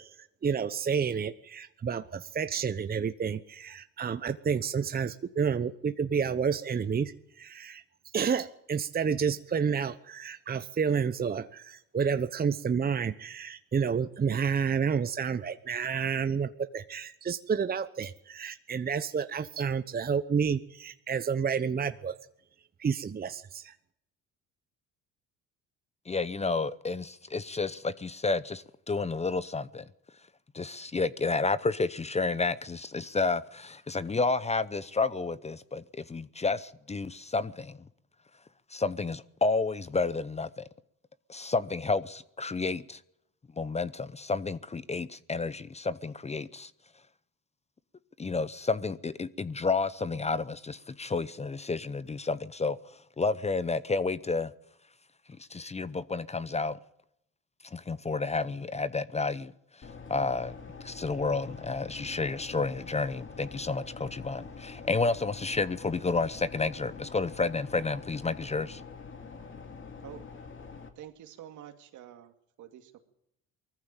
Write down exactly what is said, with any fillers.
you know, saying it about perfection and everything. Um, I think sometimes, you know, we could be our worst enemies instead of just putting out our feelings or whatever comes to mind. You know, nah, that don't sound right. Nah, I don't want to put that. Just put it out there. And that's what I found to help me as I'm writing my book. Peace and blessings. Yeah, you know, it's it's just like you said, just doing a little something. Just yeah, you know, and I appreciate you sharing that, because it's it's uh it's like we all have this struggle with this, but if we just do something, something is always better than nothing. Something helps create momentum. Something creates energy. Something creates, you know, something, it, it draws something out of us, just the choice and the decision to do something. So love hearing that. Can't wait to to see your book when it comes out. Looking forward to having you add that value uh, to the world as you share your story and your journey. Thank you so much, Coach Yvonne. Anyone else that wants to share before we go to our second excerpt? Let's go to Frednan. Frednan, please. Mike is yours. Oh, thank you so much uh, for this